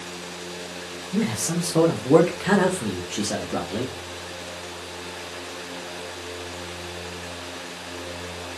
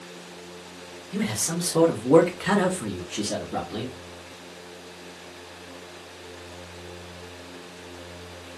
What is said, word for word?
You have some sort of work cut out for you, she said abruptly.